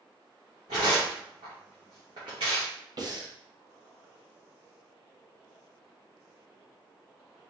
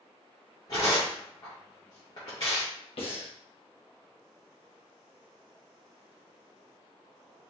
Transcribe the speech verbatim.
(no speech)